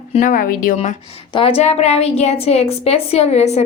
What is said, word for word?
નવા વિડીયોમાં। તો આજે આપણે આવી ગયા છે એક સ્પેશિયલ રેસિપી